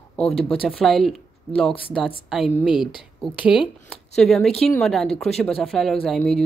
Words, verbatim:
of the butterfly locks that I made. Okay, so if you're making more than the crochet butterfly locks I made, you